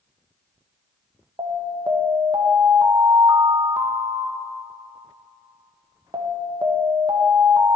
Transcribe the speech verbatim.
(no speech)